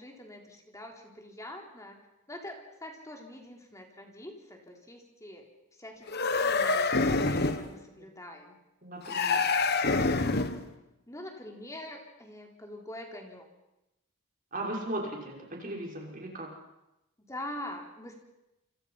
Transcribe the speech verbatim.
неожиданно, это всегда очень приятно. Но это, кстати, тоже не единственная традиция. То есть есть и всякие другие традиции, которые мы соблюдаем. Например? Ну, например, э, голубой огонёк. А вы смотрите это по телевизору или как? Да, мы с